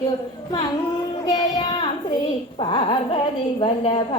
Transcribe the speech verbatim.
മംഗയാം Shri Parvathi Vallabha